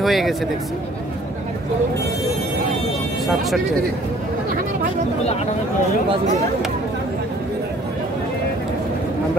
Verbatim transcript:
হয়ে গেছে দেখছি সাতষট্টি